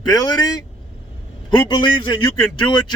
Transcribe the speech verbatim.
ability, who believes that you can do it